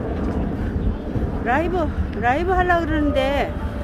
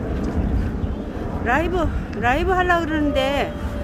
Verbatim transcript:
라이브 라이브 하려고 그러는데